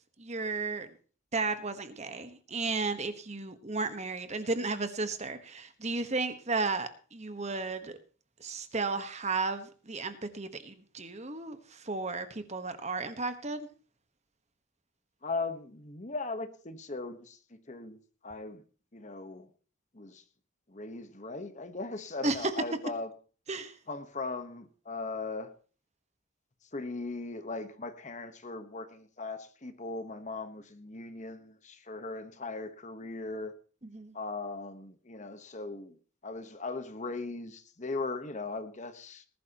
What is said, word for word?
your dad wasn't gay and if you weren't married and didn't have a sister, do you think that you would still have the empathy that you do for people that are impacted? Um, yeah, I like to think so, just because I, you know, was raised right, I guess. I don't know. I've uh, come from uh, pretty, like, my parents were working class people. My mom was in unions for her entire career. Mm-hmm. Um, you know, so I was I was raised. They were, you know, I would guess